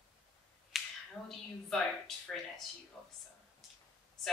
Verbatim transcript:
How do you vote for an S U officer?